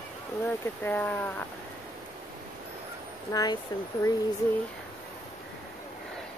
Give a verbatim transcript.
Look at that. Nice and breezy.